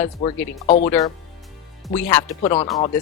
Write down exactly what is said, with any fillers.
As we're getting older, we have to put on all this